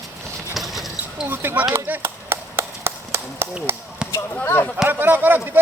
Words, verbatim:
Putik mati deh. Parah, parah, parah.